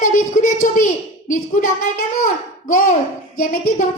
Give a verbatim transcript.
বিস্কুটের ছবি। বিস্কুট আকার কেমন? গোল। জ্যামিতিক